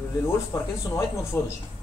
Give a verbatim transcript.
للولف باركنسون وايت مورفولوجي.